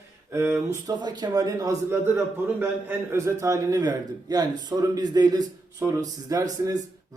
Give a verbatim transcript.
Mustafa Kemal'in hazırladığı raporun ben en özet halini verdim. Yani sorun biz değiliz, sorun sizlersiniz.